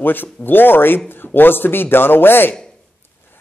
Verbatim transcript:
which glory was to be done away.